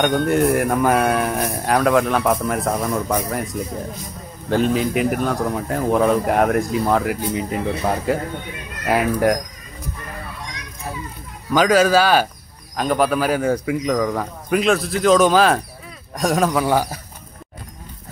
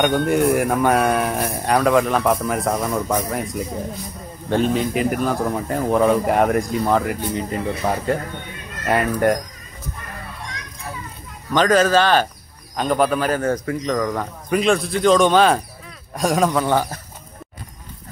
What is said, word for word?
Park வந்து நம்ம ஆம்டபாட்லாம் பார்த்த மாதிரி சாதாரண ஒரு பார்க் தான். இட்ஸ் லைக் வெல் மெயின்டைன்டுலாம் சொல்ல மாட்டேன், ஓரளவுக்கு ஆவரேஜ்லி மாடரேட்லி மெயின்டைன்டு ஒரு பார்க்கு. அண்ட் மறுபடியும் வருதா அங்கே பார்த்த மாதிரி அந்த ஸ்ப்ரிங்க்லர் வருதான். ஸ்ப்ரிங்க்லர் சுற்றி சுற்றி ஓடுவோமா, அது வேணால் பண்ணலாம்.